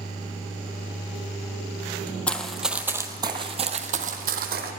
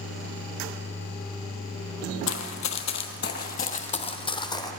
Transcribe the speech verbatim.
(no speech)